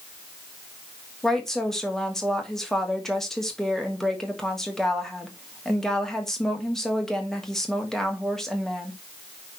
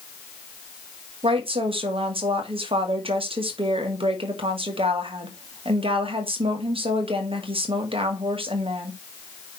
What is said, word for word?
Right so Sir Launcelot his father dressed his spear and brake it upon Sir Galahad, and Galahad smote him so again that he smote down horse and man.